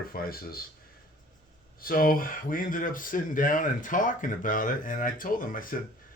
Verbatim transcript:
sacrifices. So we ended up sitting down and talking about it, and I told him, I said,